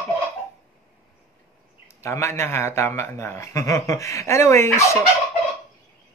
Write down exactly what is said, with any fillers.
Tama na ha, tama na. Anyway, so